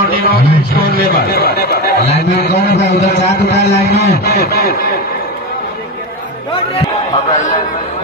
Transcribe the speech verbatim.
line में कौन है उधर चाट उठा लाइन में